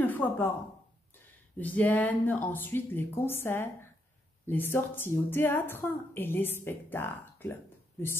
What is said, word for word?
une fois par an. Viennent ensuite les concerts, les sorties au théâtre et les spectacles. Le